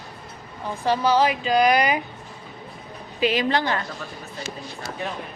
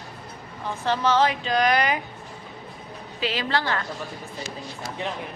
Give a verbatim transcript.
Oh, sama order. P M lang ah. Dapat ito sa itin isa.